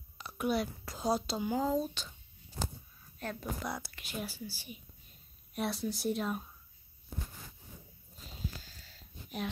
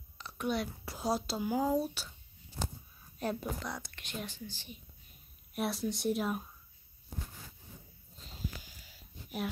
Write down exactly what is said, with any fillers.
अगला Portal Mode. É babado que já é assim. É assim, não.